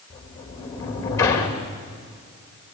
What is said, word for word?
(no speech)